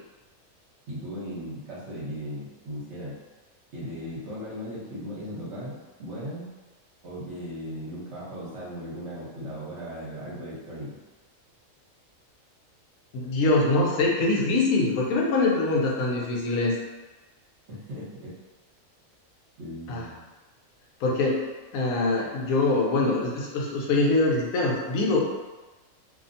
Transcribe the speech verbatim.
Y tú en el caso de que pusieras que te toca igual que tú vayas a tocar, buena, o que nunca vas a usar alguna computadora, algo electrónico. Dios, no sé, qué difícil. ¿Por qué me ponen preguntas tan difíciles? Ah, porque ah, yo, bueno, s- s- soy ingeniero de sistemas, vivo